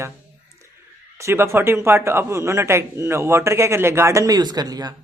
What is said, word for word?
Three by fourteen part अब उन्होंने water क्या कर लिया, गार्डन में यूज़ कर लिया।